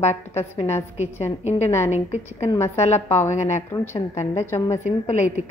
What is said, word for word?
Back to ತಸ್ವಿನಾಸ್ kitchen. ಇಂದು ನಾನು chicken masala pav ಎಂಗನೆ ಹಾಕೊಂಡು ಚಂತಂಡ ಚೊಮ್ಮ simple ಐತಿ